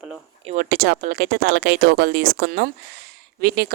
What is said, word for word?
చేపలు. ఈ ఒట్టి చేపలకైతే తలకాయ తోకలు తీసుకుందాం. వీటిని